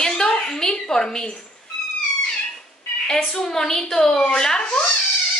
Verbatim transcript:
Viendo mil por mil. Es un monito largo